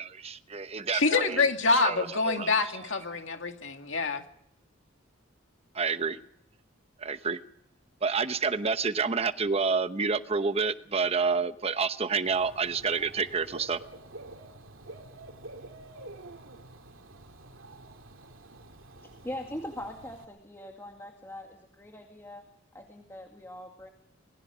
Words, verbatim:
It she did a great job of going back and covering everything. Yeah. I agree. I agree. But I just got a message. I'm going to have to uh, mute up for a little bit, but uh, but I'll still hang out. I just got to go take care of some stuff. Yeah, I think the podcast idea, going back to that, is a great idea. I think that we all bring